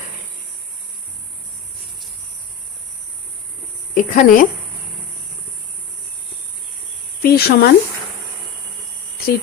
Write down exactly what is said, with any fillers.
এখানে পি সমান থ্রি